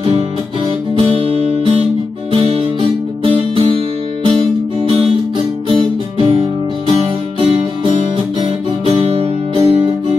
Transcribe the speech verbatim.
(no speech)